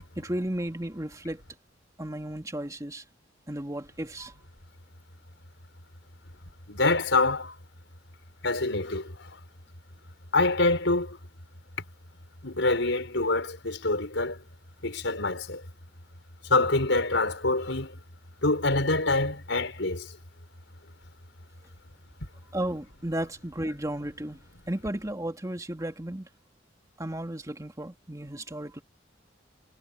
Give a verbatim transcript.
It really made me reflect on my own choices and the what ifs. That sounds fascinating. I tend to gravitate towards historical fiction myself, something that transports me to another time and place. Oh, that's a great genre too. Any particular authors you'd recommend? I'm always looking for new historical.